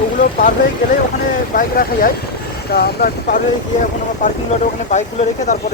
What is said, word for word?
ওগুলো পার হয়ে গেলে ওখানে বাইক রাখা যায়। তা আমরা একটু পার হয়ে গিয়ে এখন আমার পার্কিং লটে ওখানে বাইকগুলো রেখে তারপরে